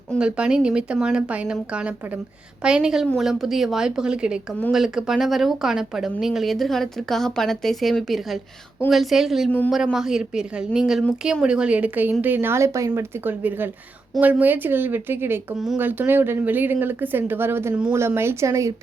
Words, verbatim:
உங்கள் பணி நிமித்தமான பயணம் காணப்படும். பயணிகள் மூலம் புதிய வாய்ப்புகள் கிடைக்கும். உங்களுக்கு பணவரவு காணப்படும். நீங்கள் எதிர்காலத்திற்காக பணத்தை சேமிப்பீர்கள். உங்கள் செயல்களில் மும்முரமாக இருப்பீர்கள். நீங்கள் முக்கிய முடிவுகள் எடுக்க இன்றைய நாளை பயன்படுத்திக் கொள்வீர்கள். உங்கள் முயற்சிகளில் வெற்றி கிடைக்கும். உங்கள் துணையுடன் வெளியிடங்களுக்கு சென்று வருவதன் மூலம் மகிழ்ச்சியான இருப்பீர்கள்.